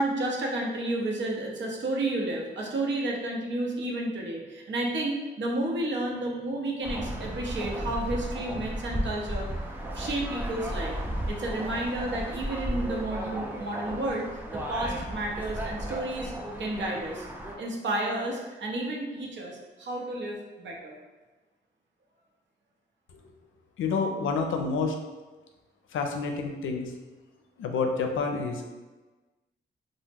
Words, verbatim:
not just a country you visit, it's a story you live, a story that continues even today. And I think the more we learn, the more we can ex- appreciate how history, myths, and culture shape people's life. It's a reminder that even in the modern, modern world, the past matters and stories can guide us, inspire us, and even teach us how to live better. You know, one of the most fascinating things about Japan is